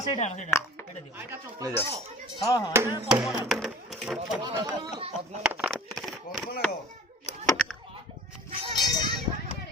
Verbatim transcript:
ସେଇଟା ସେଇଟା ସେଇଟା ଦିଅ ନେଇ ଯା ହଁ ହଁ ଏଟା କଳ୍ପନା କଳ୍ପନା କଳ୍ପନା